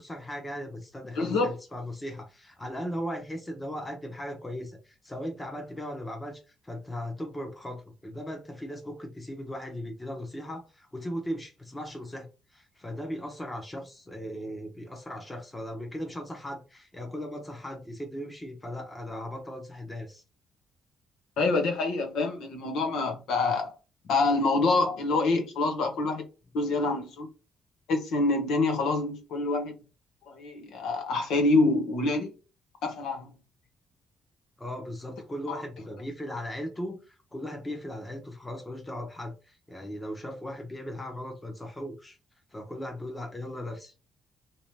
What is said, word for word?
اخسر حاجه بس ده بالظبط تسمع نصيحه، على الاقل هو هيحس ان هو قدم حاجه كويسه سواء انت عملت بيها ولا ما عملتش، فانت هتكبر بخاطره. انما انت في ناس ممكن تسيب الواحد اللي بيدينا نصيحه وتسيبه تمشي ما تسمعش نصيحته، فده بيأثر على الشخص آه، بيأثر على الشخص. فانا كده مش هنصح حد، يعني كل ما انصح حد يسيبني يمشي فلا انا هبطل انصح الناس. ايوه دي حقيقه، فاهم الموضوع ما بقى بقى الموضوع اللي هو ايه، خلاص بقى كل واحد له زياده عن اللزوم، تحس ان الدنيا خلاص مش كل واحد هو ايه احفادي وولادي قفل عنه. اه بالظبط، كل واحد بيبقى بيقفل على عيلته، كل واحد بيقفل على عيلته فخلاص ملوش دعوه بحد. يعني لو شاف واحد بيعمل حاجه غلط ما ينصحوش، فكل واحد بيقول لا يلا نفسي.